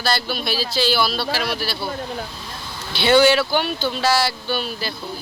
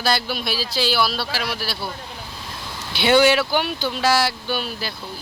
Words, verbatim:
সাদা একদম হয়ে যাচ্ছে এই অন্ধকারের মধ্যে। দেখো ঢেউ এরকম, তোমরা একদম দেখো